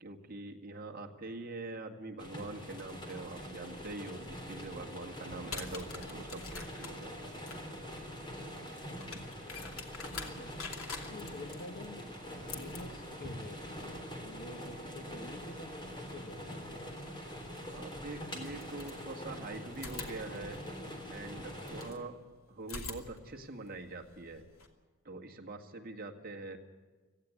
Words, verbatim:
क्योंकि यहाँ आते ही है आदमी भगवान के नाम पे, आप जानते ही हो किसी में भगवान का नाम ऐड होता है तो सब देखिए तो थोड़ा सा हाइट भी हो गया है एंड वहाँ होली बहुत अच्छे से मनाई जाती है, तो इस बात से भी जाते हैं